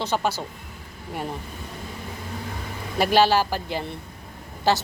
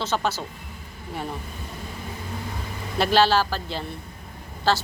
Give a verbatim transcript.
to sa paso. Yan o. Naglalapad yan.